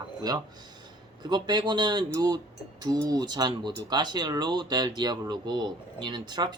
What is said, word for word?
같고요. 그거 빼고는 요 두 잔 모두 가시엘로 델 디아블로고, 얘는 트라피